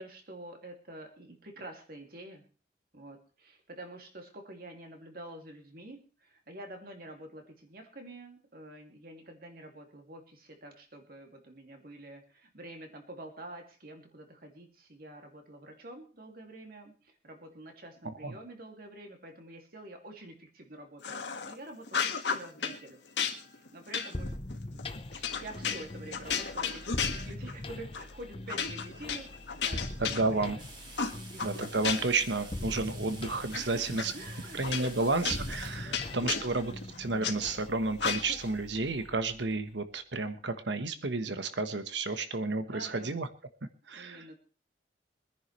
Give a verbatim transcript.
что это и прекрасная идея, вот. Потому что сколько я не наблюдала за людьми, а я давно не работала пятидневками, э, я никогда не работала в офисе так, чтобы вот у меня были время там поболтать с кем-то, куда-то ходить. Я работала врачом долгое время, работала на частном Ого. приеме долгое время, поэтому я сидела, я очень эффективно работала. Но я работала четыре раза в неделю. Но при этом я все это время работала с людей, которые ходят пять дней в неделю. Тогда вам, да, тогда вам точно нужен отдых, обязательно сохранение баланса. Потому что вы работаете, наверное, с огромным количеством людей, и каждый вот прям как на исповеди рассказывает все, что у него происходило.